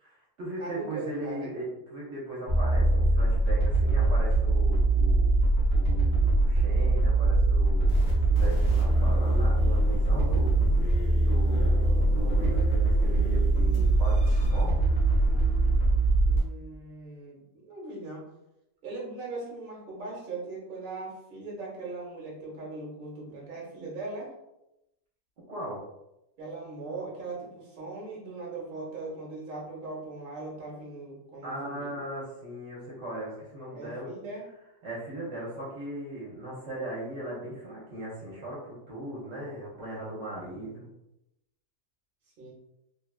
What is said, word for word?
Tu viu que depois ele, ele. Tu viu que depois aparece uns flashbacks assim, aparece o. o, o, o Shane, aparece o. O Zé que tá falando na atenção do. do. do Rick, que ele faz muito bom. Hum, não vi não. Eu lembro um negócio que me marcou bastante, que é quando a filha daquela mulher que tem o cabelo curto branco, é a filha dela, é? O qual? Que ela morre, que ela tipo some e do nada volta quando eles abrem o galpão lá, ela tá vindo como zumbi. Ah, sim, eu sei qual é, eu esqueci o nome É dela. filha? É filha dela, só que na série aí ela é bem fraquinha, assim, chora por tudo, né? Apanha ela do marido. Sim.